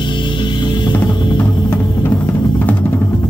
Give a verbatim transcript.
(no speech)